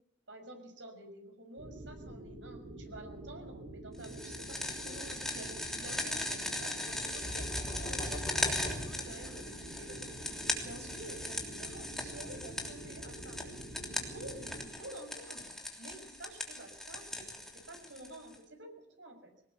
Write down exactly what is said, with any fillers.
Par exemple, l'histoire des des gros mots, ça, ça en est un. Tu vas l'entendre, mais dans ta bouche, c'est pas forcément un vocabulaire bien sûr, il y a des sujets à ça. Du coup, il y a du fond dans le livre, mais ça, je trouve, à ça, c'est c'est pas convaincant, c'est pas pour toi, en fait.